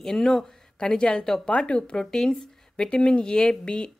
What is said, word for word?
ఎన్నో ఖనిజాలతో పాటు proteins, vitamin A, B